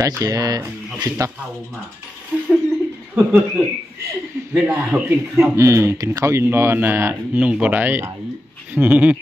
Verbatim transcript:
cái chế phi tắcเวลาเขากินข้าวอืมกินข้าวอินรอนะนุ่งบ่ได้